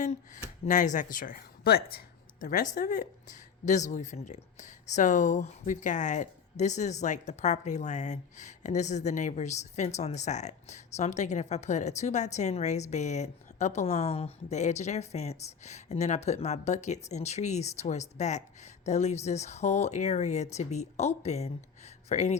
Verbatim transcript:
Not exactly sure, but the rest of it, this is what we finna do. So we've got, this is like the property line, and this is the neighbor's fence on the side. So I'm thinking if I put a two by ten raised bed up along the edge of their fence, and then I put my buckets and trees towards the back, that leaves this whole area to be open for any